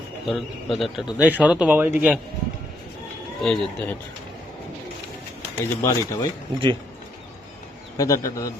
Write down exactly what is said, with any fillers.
বাজারটা দেখ, সরো তো বাবা এদিকে। এই যে দেখেন, এই যে বাড়িটা ভাই। জি, ফেদারটা